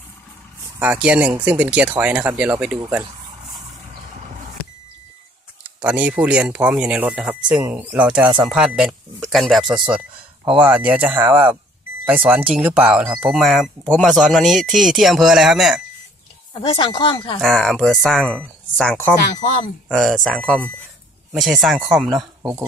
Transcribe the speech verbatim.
เกียร์หนึ่งซึ่งเป็นเกียร์ถอยนะครับเดี๋ยวเราไปดูกันตอนนี้ผู้เรียนพร้อมอยู่ในรถนะครับซึ่งเราจะสัมภาษณ์กันแบบสดๆเพราะว่าเดี๋ยวจะหาว่าไปสอนจริงหรือเปล่านะครับผมมาผมมาสอนวันนี้ที่ที่อำเภออะไรครับแม่อำเภอสังข้อมค่ะอ่าอำเภอสร้างสร้างข้อมสร้างข้อมเออสร้างข้อมไม่ใช่สร้างข้อมเนาะผม